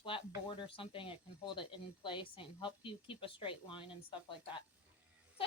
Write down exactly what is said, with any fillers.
flat board or something, it can hold it in place and help you keep a straight line and stuff like that. So